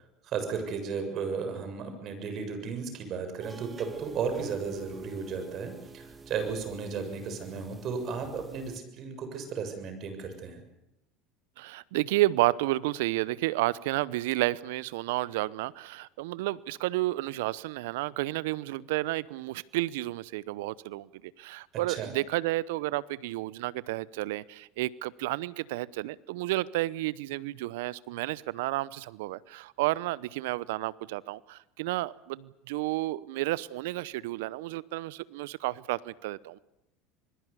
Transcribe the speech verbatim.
ख़ास करके जब हम अपने डेली रूटीन्स की बात करें तो तब तो और भी ज़्यादा ज़रूरी हो जाता है, चाहे वो सोने-जागने का समय हो। तो आप अपने डिसिप्लिन को किस तरह से मेंटेन करते हैं? देखिए, बात तो बिल्कुल सही है। देखिए, आज के ना बिज़ी लाइफ़ में सोना और जागना अ, मतलब इसका जो अनुशासन है ना, कहीं न कहीं मुझे लगता है ना एक मुश्किल चीज़ों में से एक है बहुत से लोगों के लिए। पर अच्छा, देखा जाए तो अगर आप एक योजना के तहत चलें, एक प्लानिंग के तहत चलें, तो मुझे लगता है कि ये चीज़ें भी जो हैं इसको मैनेज करना आराम से संभव है। और ना देखिए, मैं बताना आपको चाहता हूँ कि ना बत जो मेरा सोने का शेड्यूल है ना, मुझे लगता है मैं उसे मैं उसे काफ़ी प्राथमिकता देता हूँ।